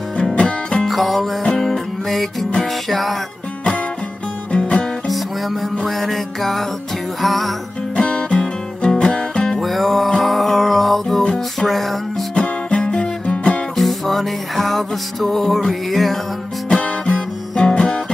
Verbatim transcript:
calling and making your shot, swimming when it got too hot. Where are all those friends? Funny how the story ends.